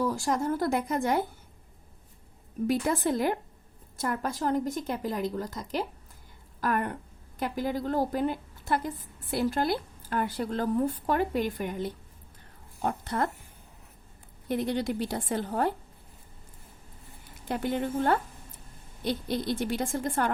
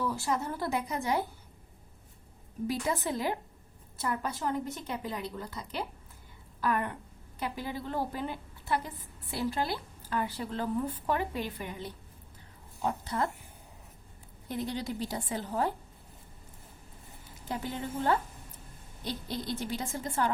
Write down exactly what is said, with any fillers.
তো সাধারণত দেখা যায় বিটা সেলের চারপাশে অনেক বেশি ক্যাপিলারিগুলো থাকে, আর ক্যাপিলারিগুলো ওপেন থাকে সেন্ট্রালি আর সেগুলো মুভ করে পেরিফেরালি। অর্থাৎ এদিকে যদি বিটা সেল হয়, ক্যাপিলারিগুলো এই যে বিটা সেলকে